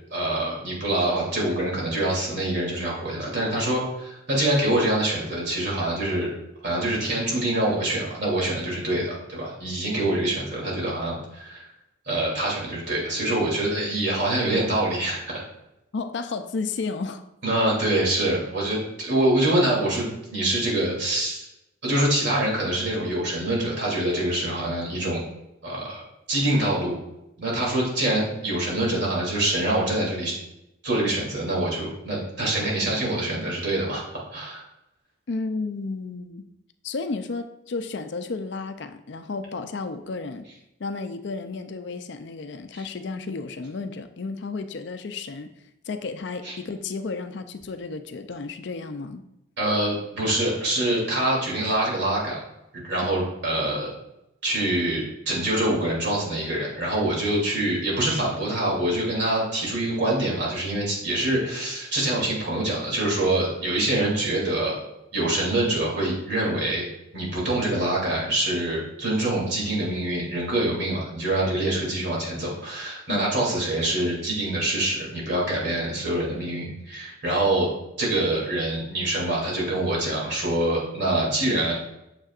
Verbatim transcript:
呃，你不劳，这五个人可能就要死，那一个人就是要活下来。但是他说，那既然给我这样的选择，其实好像就是好像就是天注定让我选嘛，那我选的就是对的，对吧？已经给我这个选择了，他觉得好像呃他选的就是对的，所以说我觉得也好像有点道理。哦，他好自信哦。那对，是，我觉得我我就问他，我说你是这个，我就说其他人可能是那种有神论者，他觉得这个是好像一种呃既定道路。那他说，既然有神论者，那好像就是神让我站在这里做这个选择，那我就那他神肯定相信我的选择是对的嘛？嗯，所以你说就选择去拉杆，然后保下五个人，让那一个人面对危险，那个人他实际上是有神论者，因为他会觉得是神在给他一个机会，让他去做这个决断，是这样吗？呃，不是，是他决定拉这个拉杆，然后呃去拯救这五个人，撞死那一个人。然后我就去，也不是反驳他，我就跟他提出一个观点嘛，就是因为也是之前我听朋友讲的，就是说有一些人觉得有神论者会认为你不动这个拉杆是尊重既定的命运，人各有命嘛，你就让这个列车继续往前走。那他撞死谁是既定的事实，你不要改变所有人的命运。然后这个人女生吧，她就跟我讲说，那既然